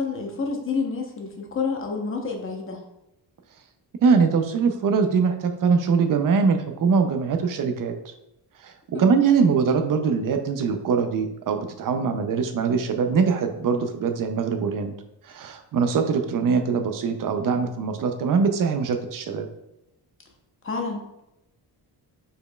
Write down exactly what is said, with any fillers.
الفرص دي للناس اللي في القرى أو المناطق البعيدة؟ يعني توصيل الفرص دي محتاج فعلا شغل جماعي من الحكومة والجامعات والشركات. وكمان يعني المبادرات برضو اللي هي بتنزل للقرى دي أو بتتعاون مع مدارس ونادي الشباب نجحت برضو في بلاد زي المغرب والهند. منصات إلكترونية كده بسيطة أو دعم في المواصلات كمان بتسهل مشاركة الشباب. فعلا